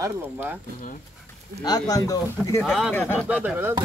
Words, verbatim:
Arlon, va. Uh-huh. Sí. Ah, cuando. Ah, nosotros, ¿te acuerdas?